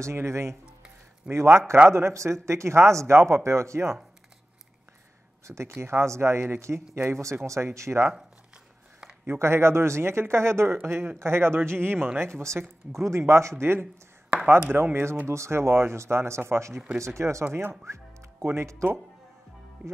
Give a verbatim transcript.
Ele vem meio lacrado, né? Pra você ter que rasgar o papel aqui, ó. Você tem que rasgar ele aqui e aí você consegue tirar. E o carregadorzinho é aquele carregador, carregador de ímã, né? Que você gruda embaixo dele, padrão mesmo dos relógios, tá? Nessa faixa de preço aqui, ó. É só vir, ó, conectou.